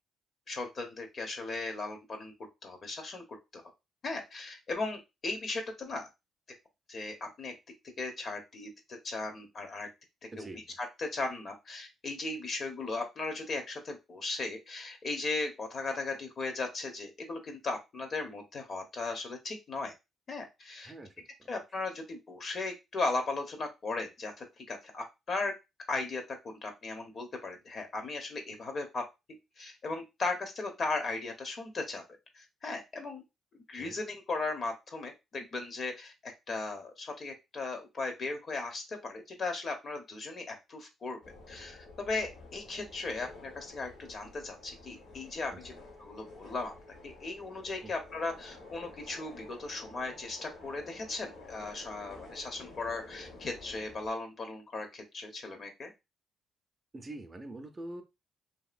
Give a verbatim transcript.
সন্তানদেরকে আসলে লালন-পালন করতে হবে, শাসন করতে হবে। হ্যাঁ? এবং এই বিষয়টাতে না দেখুন যে আপনি একদিক থেকে ছাড় দিয়ে দিতে চান, আর আরেকদিক থেকে জি, উনি জি। ছাড়তে চান না। এই যে এই বিষয়গুলো আপনারা যদি একসাথে বসে এই যে কথা কাটাকাটি হয়ে যাচ্ছে যে, এগুলো কিন্তু আপনাদের মধ্যে হওয়াটা আসলে ঠিক নয়। হ্যাঁ? হ্যাঁ, সত্যি সেক্ষেত্রে কথা। আপনারা যদি বসে একটু আলাপ আলোচনা করেন যে আচ্ছা ঠিক আছে, আপনার আইডিয়াটা কোনটা? আপনি এমন বলতে পারেন যে, "হ্যাঁ, আমি আসলে এভাবে ভাবছি।" এবং তার কাছ থেকেও তার আইডিয়াটা শুনতে চাবেন। হ্যাঁ? এবং হুম, রিজনিং করার মাধ্যমে দেখবেন যে একটা সঠিক একটা উপায় বের হয়ে আসতে পারে, যেটা আসলে আপনারা দুজনেই অ্যাপ্রুভ করবেন। তবে এই ক্ষেত্রে আপনার কাছ থেকে আরেকটু জানতে চাচ্ছি কি, এই যে আমি যে জি। কথাগুলো বললাম আপনাকে, এই অনুযায়ী কি হুম, আপনারা কোনো কিছু বিগত সময়ে চেষ্টা করে দেখেছেন? আ সা মানে শাসন করার ক্ষেত্রে বা লালন-পালন করার ক্ষেত্রে ছেলেমেয়েকে? জি, মানে মূলত